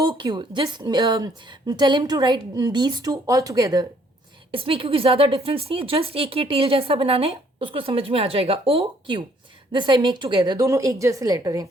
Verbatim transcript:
so cute. Just um, tell him to write these two all together. इसमें क्योंकि ज़्यादा difference नहीं है, जस्ट एक ये टेल जैसा बनाना है, उसको समझ में आ जाएगा. O Q, this I make together, दोनों एक जैसे लेटर हैं.